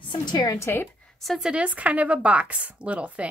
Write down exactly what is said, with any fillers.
some tear and tape, since it is kind of a box little thing.